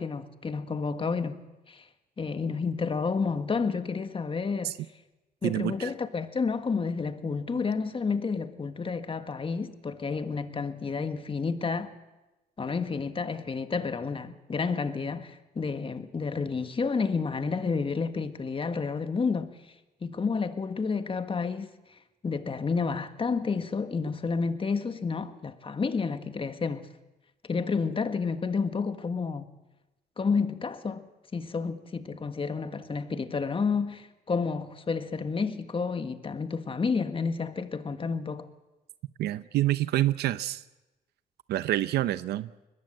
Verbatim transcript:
que nos, que nos convocaba y nos, eh, y nos interrogó un montón. Yo quería saber, Sí. me Dime, preguntaba much esta cuestión, ¿no? Como desde la cultura, no solamente desde la cultura de cada país, porque hay una cantidad infinita, o no infinita, es finita, pero una gran cantidad de, de religiones y maneras de vivir la espiritualidad alrededor del mundo. Y cómo la cultura de cada país determina bastante eso, y no solamente eso, sino la familia en la que crecemos. Quería preguntarte que me cuentes un poco cómo, cómo es en tu caso, si sos, si te consideras una persona espiritual o no, cómo suele ser México y también tu familia en ese aspecto. Contame un poco. Bien, aquí en México hay muchas, las religiones, ¿no?